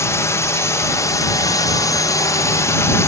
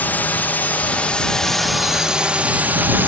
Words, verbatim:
(no speech)